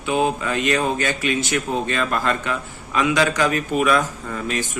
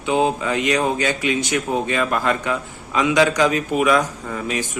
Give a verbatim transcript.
तो ये हो गया क्लीन शिप हो गया बाहर का। अंदर का भी पूरा मैं